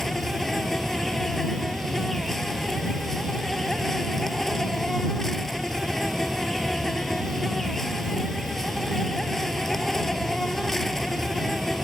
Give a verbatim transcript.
(no speech)